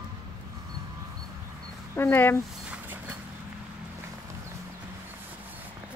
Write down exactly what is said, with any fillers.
Anh em